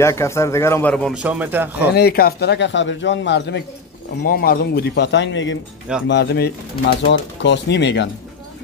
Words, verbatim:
یک کفتر دیگر هم برامون نشان میده. خب یعنی کفتره که خبر جان مردم ما مردم گودی پتاین میگیم، مردم مزار کاسنی میگن.